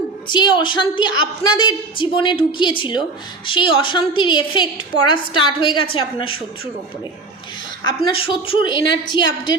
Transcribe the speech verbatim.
যে অশান্তি আপনাদের জীবনে ঢুকিয়েছিল সেই অশান্তির এফেক্ট পড়া স্টার্ট হয়ে গেছে আপনার শত্রুর ওপরে। আপনার শত্রুর এনার্জি আপডেট